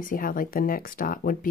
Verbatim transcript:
So you have like the next dot would be